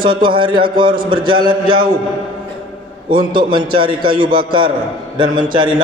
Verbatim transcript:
Suatu hari aku harus berjalan jauh untuk mencari kayu bakar dan mencari